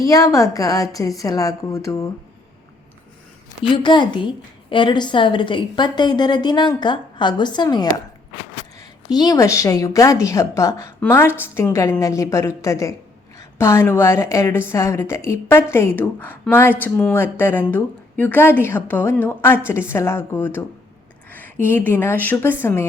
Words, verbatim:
ಯಾವಾಗ ಆಚರಿಸಲಾಗುವುದು? ಯುಗಾದಿ ಎರಡು ಸಾವಿರದ ಇಪ್ಪತ್ತೈದರ ದಿನಾಂಕ ಹಾಗೂ ಸಮಯ. ಈ ವರ್ಷ ಯುಗಾದಿ ಹಬ್ಬ ಮಾರ್ಚ್ ತಿಂಗಳಿನಲ್ಲಿ ಬರುತ್ತದೆ. ಭಾನುವಾರ ಎರಡು ಸಾವಿರದ ಇಪ್ಪತ್ತೈದು ಮಾರ್ಚ್ ಮೂವತ್ತರಂದು ಯುಗಾದಿ ಹಬ್ಬವನ್ನು ಆಚರಿಸಲಾಗುವುದು. ಈ ದಿನ ಶುಭ ಸಮಯ